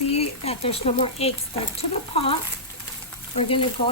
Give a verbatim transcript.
See that there's no more eggs there to the pot. We're going to go